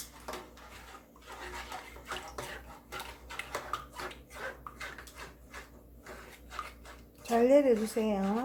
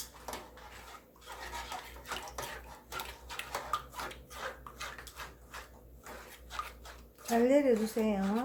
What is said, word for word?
잘 내려주세요.